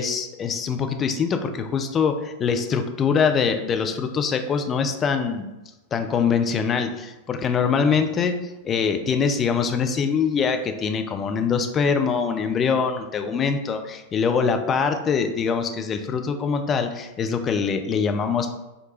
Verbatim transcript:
es, es un poquito distinto porque justo la estructura de, de los frutos secos no es tan, tan convencional, porque normalmente eh, tienes, digamos, una semilla que tiene como un endospermo, un embrión, un tegumento, y luego la parte, digamos, que es del fruto como tal, es lo que le, le llamamos